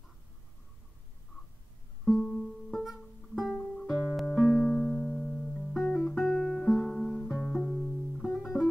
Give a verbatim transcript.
(no speech)